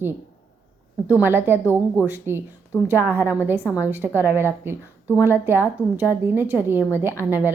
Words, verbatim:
की तुम्हाला त्या दोन गोष्टी तुमच्या आहारामध्ये समाविष्ट कराव्या लागतील, तुम्हाला त्या तुमच्या दिनचर्येमध्ये आणाव्या